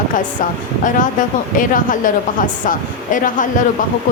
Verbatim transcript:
Kasa, Arada Erahalaro Bahasa, Erahalaro Bahoko.